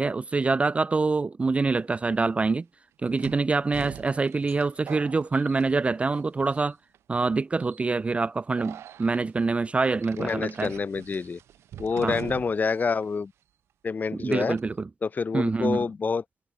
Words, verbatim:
है, उससे ज़्यादा का तो मुझे नहीं लगता शायद डाल पाएंगे, क्योंकि जितने की आपने एस आई पी ली है उससे फिर जो फंड मैनेजर रहता है उनको थोड़ा सा अ, दिक्कत होती है फिर आपका फंड मैनेज करने में, शायद मेरे को ऐसा मैनेज लगता है। करने में, जी जी, वो हाँ, रैंडम हो जाएगा पेमेंट जो है, बिल्कुल बिल्कुल। तो फिर हम्म हम्म उनको हम्म। बहुत